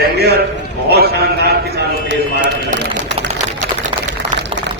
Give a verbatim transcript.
और बहुत शानदार किसानों के इस मार्ग में